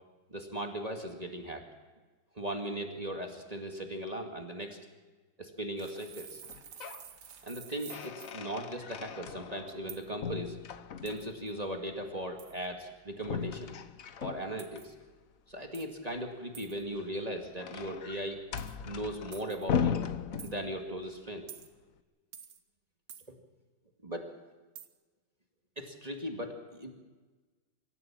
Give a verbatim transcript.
the smart device is getting hacked. One minute your assistant is setting alarm and the next is spilling your secrets. And the thing, it's not just the hackers, sometimes even the companies themselves use our data for ads, recommendation, or analytics. So I think it's kind of creepy when you realize that your A I knows more about you than your closest friend. But it's tricky, but it